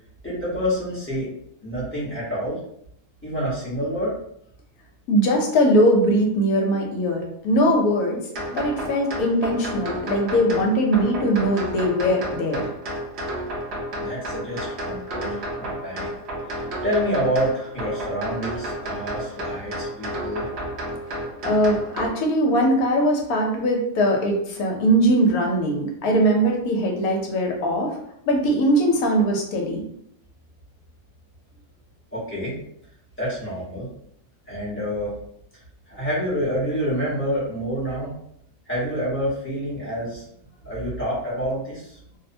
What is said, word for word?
Did the person say nothing at all? Even a single word? Just a low breath near my ear. No words, but it felt intentional, like they wanted me to know they were there. That suggests control, not panic. Tell me about your surroundings, cars, lights, people. Uh, actually, one car was parked with uh, its uh, engine running. I remember the headlights were off, but the engine sound was steady. Okay, that's normal. And uh, have you uh, do you remember more now? Have you ever feeling as uh, you talked about this?